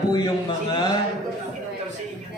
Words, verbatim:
po yung mga